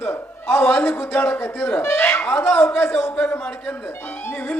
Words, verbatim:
ಅವ ಅಲ್ಲಿ ಗುದ್ದಾಡಕತ್ತಿದ್ರ ಅದ ಅವಕಾಶ ಉಪಯೋಗ ಮಾಡ್ಕೊಂಡ್ ನೀವ್